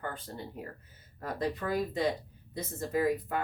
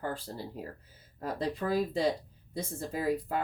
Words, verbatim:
person in here. Uh, they prove that this is a very fire